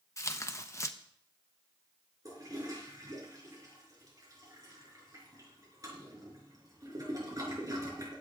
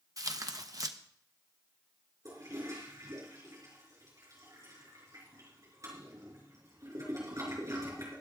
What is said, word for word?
(no speech)